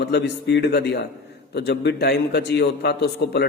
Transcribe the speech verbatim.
मतलब स्पीड का दिया, तो जब भी टाइम का चाहिए होता तो उसको पलट